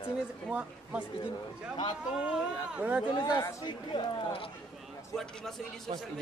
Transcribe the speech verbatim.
Sini semua Mas izin. Satu. Mana sini Sas? Buat dimasukin di sosial media.